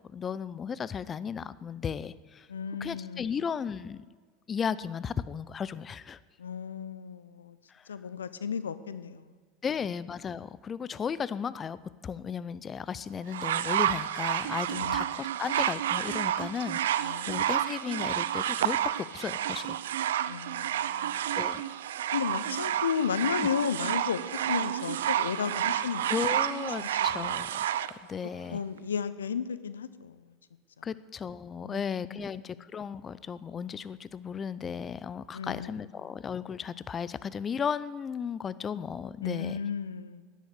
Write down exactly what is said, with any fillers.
"너는 뭐 회사 잘 다니나?" 그러면 "네." 그냥 진짜 음. 이런 이야기만 하다가 오는 거야 하루 종일. 어 진짜 뭔가 재미가 없겠네요. 네 맞아요. 그리고 저희 가족만 가요 보통. 왜냐면 인제 아가씨네는 너무 멀리 사니까 아이들도 다 커서 딴 데 가 있고 막 이러니까는 뭐 땡스기빙이나 이럴 때도 저희 밖에 없어요 사실은. 네. 근데 막 친구 만나면 말도 없으면서 꼭 오라고 하시니까 그렇죠. 네. 쪼끔 이해하기가 힘들긴 하죠 진짜. 그쵸. 예. 그냥 인제 음. 그런 거죠. 뭐 "언제 죽을지도 모르는데 어 가까이 음. 살면서 얼굴 자주 봐야지." 약간 좀 이런 거죠 뭐. 네. 음.